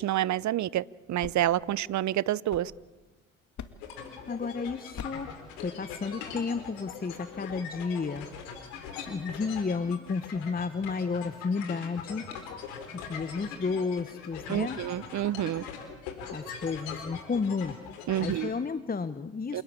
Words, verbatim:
não é mais amiga, mas ela continua amiga das duas. Agora isso foi passando o tempo, vocês a cada dia viam e confirmavam maior afinidade, os mesmos gostos, né? Uhum, uhum. As coisas em comum. Aí Uhum. foi aumentando. Isso